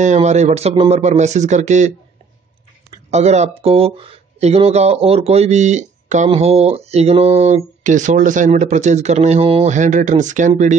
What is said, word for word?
हमारे WhatsApp number पर message करके। अगर आपको इग्नो का और कोई भी काम हो, इग्नो के सोल्ड असाइनमेंट परचेज करने हो, हैंड रिटन स्कैन पीडीएफ